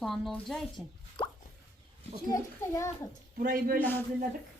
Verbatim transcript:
Soğanlı olacağı için. Burayı böyle hazırladık.